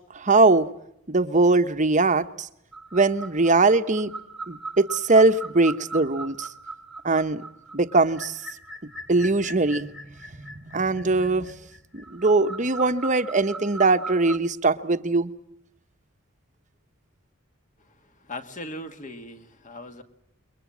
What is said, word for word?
how the world reacts when reality itself breaks the rules and becomes illusionary. And uh, do, do you want to add anything that really stuck with you? Absolutely. I was